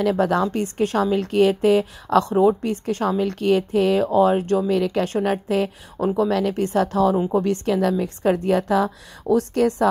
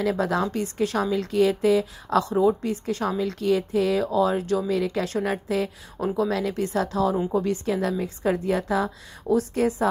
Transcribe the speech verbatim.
मैंने बादाम पीस के शामिल किए थे, अखरोट पीस के शामिल किए थे और जो मेरे कैशू नट थे उनको मैंने पीसा था और उनको भी इसके अंदर मिक्स कर दिया था। उसके साथ